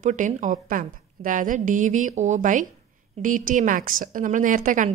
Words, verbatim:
put in op amp, അതായത് D V O by D T max നമ്മൾ നേരത്തെ കണ്ട